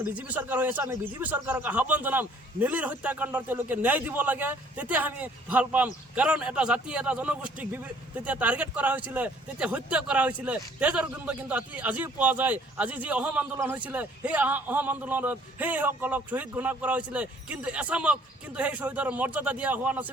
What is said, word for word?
BJP চৰকাৰ হৈ আছে আমি বিজেপি চৰকাৰক আহ্বান জনাম নেলিৰ হত্যাকাণ্ডৰ তেওঁলোকে ন্যায় দিব লাগে তেতিয়া আমি ভাল পাম কাৰণ এটা জাতি এটা জনগোষ্ঠীক তেতিয়া টাৰ্গেট কৰা হৈছিলে তেতিয়া হত্যা কৰা হৈছিলে তেজৰ গোন্ধ কিন্তু আজি পোৱা যায় আজি যি অসম আন্দোলন হৈছিলে সেই অসম আন্দোলনত সেইসকলক শ্বহীদ ঘোষণা কৰা হৈছিলে কিন্তু এছামক কিন্তু সেই শ্বহীদৰ মৰ্যাদা দিয়া হোৱা নাছিল